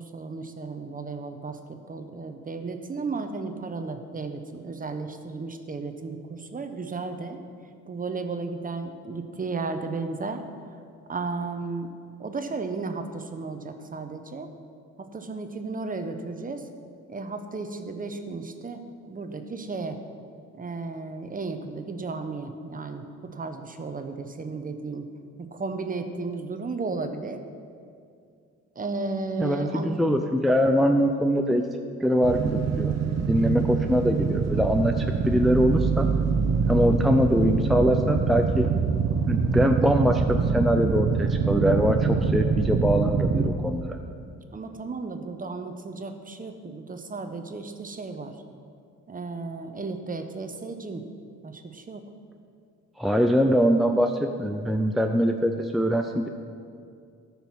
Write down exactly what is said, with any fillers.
Sorunu işte hani voleybol, basketbol e, devletin ama hani paralı devletin, özelleştirilmiş devletin bir kursu var. Güzel de. Bu voleybola giden, gittiği yerde benzer. Um, o da şöyle yine hafta sonu olacak sadece. Hafta sonu iki gün oraya götüreceğiz. E, hafta içi de beş gün işte buradaki şeye, e, en yakındaki camiye. Yani bu tarz bir şey olabilir. Senin dediğin, kombine ettiğimiz durum bu olabilir. Ee, ya bence ama... güzel olur çünkü Erman'ın o konuda da eksiklikleri var gibi diyor. Dinlemek hoşuna da gidiyor. Böyle anlaşacak birileri olursa, ama ortamla da uyum sağlarsa belki ben bambaşka bir senaryoda ortaya çıkabilir. Erman çok sevip iyice bağlanabilir o konulara. Ama tamam da burada anlatılacak bir şey yok. Burada sadece işte şey var. Ee, Elif B T S Cim. Başka bir şey yok. Hayır, ben ondan bahsetmiyorum. Benim derdim Elif B T S öğrensin diye.